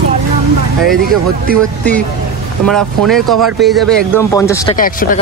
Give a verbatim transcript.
আর এদিকে ভর্তি ভর্তি তোমরা ফোনের কভার পেয়ে যাবে একদম পঞ্চাশ টাকা একশো টাকা